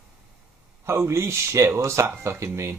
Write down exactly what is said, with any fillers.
Holy shit, what's that fucking mean?